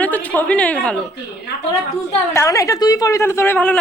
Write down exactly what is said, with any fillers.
তো ছবি নয় ভালো, তার মানে এটা তুই পড়বি তাহলে তোর ভালো